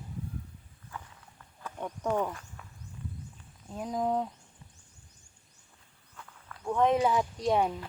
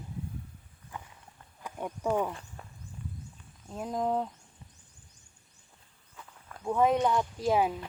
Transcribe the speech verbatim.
Ito. Ayan o. Buhay lahat yan.